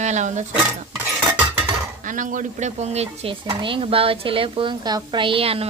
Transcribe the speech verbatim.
ఎలా ఉందో చూద్దాం. అన్నం కూడా ఇప్పుడే పొంగిచ్చేసింది. ఇంకా బాగా వచ్చేలేపు ఇంకా ఫ్రై అన్నం